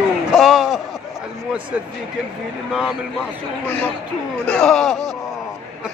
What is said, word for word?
آه. الموسد ذيك الفيل الإمام المعصوم المقتول. آه.